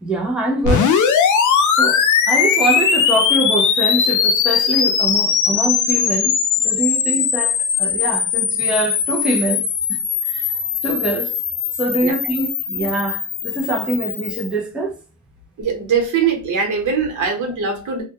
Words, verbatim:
Yeah, I'm good. So I just wanted to talk to you about friendship, especially among, among females. Do you think that, uh, yeah, since we are two females, two girls, so do Yeah, you think, yeah, this is something that we should discuss? yeah, definitely. And even I would love to